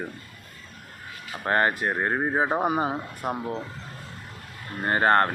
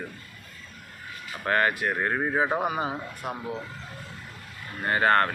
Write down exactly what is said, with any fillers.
അപ്പോൾ ചെറിയൊരു വീഡിയോ ആയിട്ട് വന്നതാണ് സംഭവം. ഇന്ന് രാവിലെ